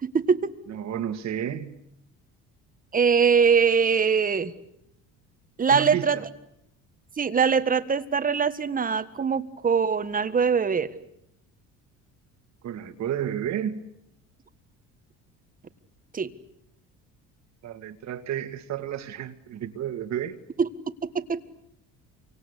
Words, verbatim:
No, no sé. Eh, la Una letra, T- pista. sí, la letra T está relacionada como con algo de beber. ¿Con algo de beber? Sí. La letra T está relacionada con algo de beber.